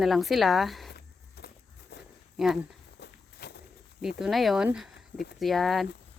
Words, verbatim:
na lang sila. Yan. Dito na yon. Dito yan.